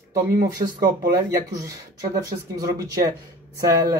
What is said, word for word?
to mimo wszystko, jak już przede wszystkim zrobicie cel